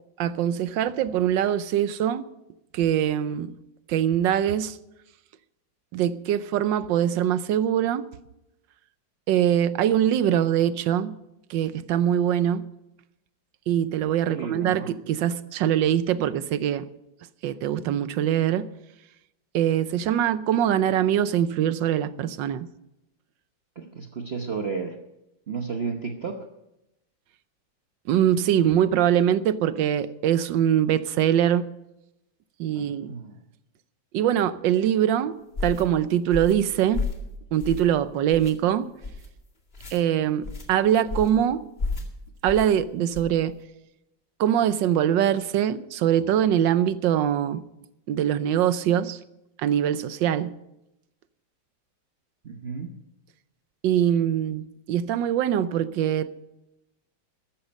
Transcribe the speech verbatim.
aconsejarte, por un lado, es eso, que, mm, que indagues de qué forma podés ser más seguro. Eh, hay un libro, de hecho, que, que está muy bueno y te lo voy a Sí, recomendar. qui- Quizás ya lo leíste porque sé que eh, te gusta mucho leer. Eh, se llama Cómo ganar amigos e influir sobre las personas. creo que escuché sobre él. ¿No salió en TikTok? Mm, sí, muy probablemente porque es un bestseller y, Ah, y bueno, el libro, tal como el título dice, un título polémico, eh, habla cómo, habla de, de sobre cómo desenvolverse, sobre todo en el ámbito de los negocios a nivel social. ujú. Y, y está muy bueno porque